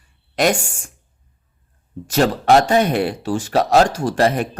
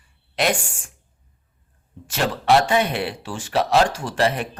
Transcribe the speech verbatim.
S जब आता है तो उसका अर्थ होता है